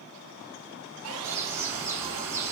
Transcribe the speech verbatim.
(no speech)